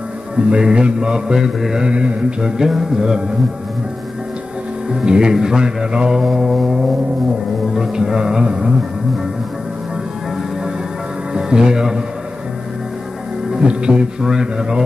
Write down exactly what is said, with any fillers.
Me and my baby ain't together, keep raining all the time. Yeah, it keeps raining all